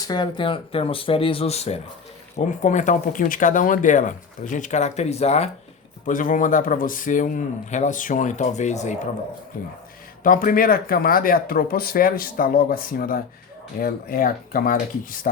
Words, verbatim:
Tem termosfera e exosfera. Vamos comentar um pouquinho de cada uma delas, pra gente caracterizar. Depois eu vou mandar para você um relacione, talvez, aí para você. Então a primeira camada é a troposfera, está logo acima da... É, é a camada aqui que está